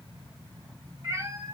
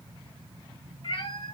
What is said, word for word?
(no speech)